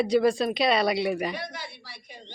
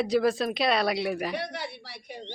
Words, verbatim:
आजी बसून खेळायला लागले त्या.